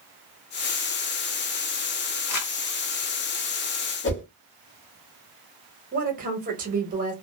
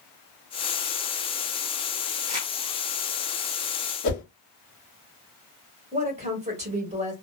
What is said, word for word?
What a comfort to be blessed